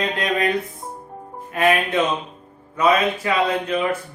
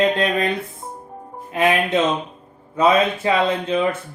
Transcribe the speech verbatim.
Devils and uh, Royal Challengers